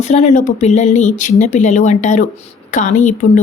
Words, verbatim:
సంవత్సరాలలోపు పిల్లల్ని చిన్నపిల్లలు అంటారు. కానీ ఇప్పుడు